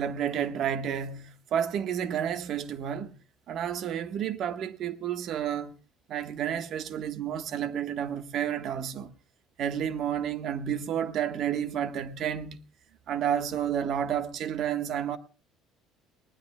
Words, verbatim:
celebrated, right? Uh, first thing is a Ganesh festival, and also every public people's uh, like Ganesh festival is most celebrated. Our favorite also early morning and before that ready for the tent, and also the lot of childrens. I'm